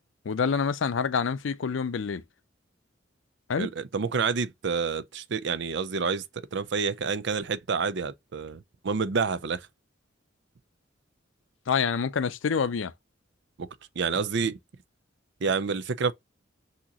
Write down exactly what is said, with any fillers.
وده اللي انا مثلا هرجع انام فيه كل يوم بالليل. حلو. ال- انت ممكن عادي ت- تشتري، يعني قصدي لو عايز ت- تنام في اي ايا كان الحته عادي، هت المهم تبيعها في الاخر. اه يعني ممكن اشتري وابيع. ممكن ت- يعني قصدي، يعني الفكره